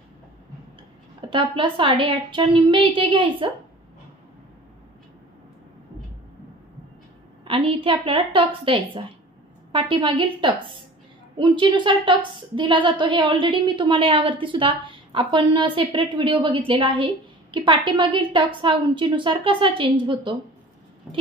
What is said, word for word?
आता आपला साडेआठच्या निम्मे इथे घ्यायचं आणि इथे आपल्याला टक्स द्यायचा आहे, पाठीमागील टक्स. उंचीनुसार टक्स दिला जातो. हे ऑलरेडी मी तुम्हाला यावरती सुद्धा आपण सेपरेट व्हिडिओ बघितलेला आहे की पाठीमागील टक्स हा उंचीनुसार कसा चेंज होतो.